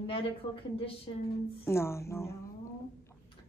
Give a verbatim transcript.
Medical conditions? No, no. No.